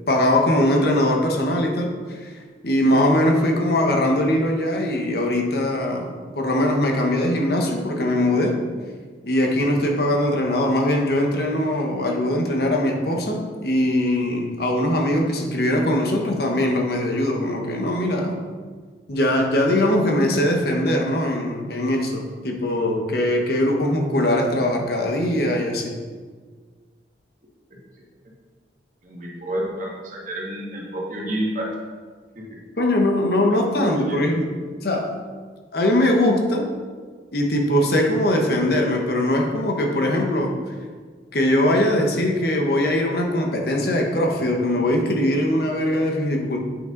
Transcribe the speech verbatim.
pagaba como un entrenador personal y tal. Y más o menos fui como agarrando el hilo ya y ahorita por lo menos me cambié de gimnasio porque me mudé. Y aquí no estoy pagando entrenador, más bien yo entreno, ayudo a entrenar a mi esposa y a unos amigos que se inscribieron con nosotros también los medio ayudo, como que no, mira, ya, ya digamos que me sé defender, ¿no? En, en eso, tipo, qué, qué grupos musculares trabajar cada día y así. Un grupo de, o sea, que eres un- el propio gym rat. Coño, no, no, no tanto, porque, o sea, a mí me gusta y tipo sé cómo defenderme, pero no es como que, por ejemplo, que yo vaya a decir que voy a ir a una competencia de CrossFit o que me voy a inscribir en una verga de fisiculturismo